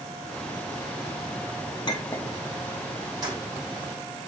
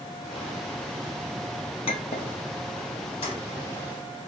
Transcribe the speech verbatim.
(no speech)